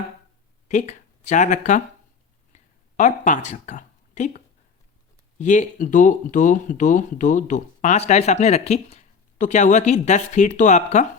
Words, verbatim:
ठीक, चार रखा और पाँच रखा, ठीक, ये दो दो दो दो दो पाँच टाइल्स आपने रखी तो क्या हुआ कि दस फीट तो आपका